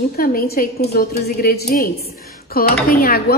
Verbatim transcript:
juntamente aí com os outros ingredientes. Coloca em água